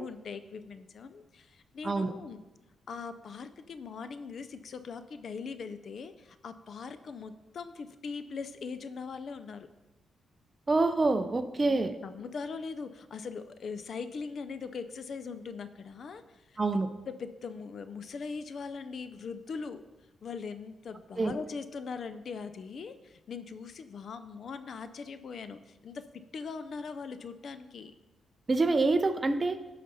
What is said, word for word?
ఉంటాయి ఎక్విప్‌మెంట్స్. నేను అవును. ఆ పార్క్‌కి మార్నింగ్ సిక్స్ ఓ క్లాక్‌కి డైలీ వెళ్తే, ఆ పార్క్ మొత్తం ఫిఫ్టీ ప్లస్ ఏజ్ ఉన్న వాళ్ళే ఉన్నారు. ఓహో! ఓకే. నమ్ముతారో లేదో అసలు ఆహ్, సైక్లింగ్ అనేది ఒక ఎక్సర్‌సైజ్ ఉంటుందక్కడ. అవును. పెద్ద పెద్ద ము ముసలి ఏజ్ వాళ్ళండి, వృద్ధులు. వాళ్ళెంత ఓకే. బాగా చేస్తున్నారంటే అది, నేను చూసి వామ్మో! అని ఆశ్చర్యపోయాను. ఎంత ఫిట్‌గా ఉన్నారో వాళ్ళు చూడటానికి. నిజమే. ఏదో ఒక అంటే